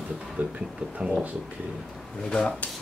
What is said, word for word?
的的品的汤都是 OK 的。那个